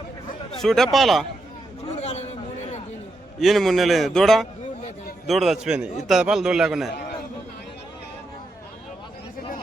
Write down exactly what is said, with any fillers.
సూటే పాలా ఈయన మూడు నెలలు దూడ దూడ చచ్చిపోయింది ఇత్తది పాలు దూడ లేకున్నాయి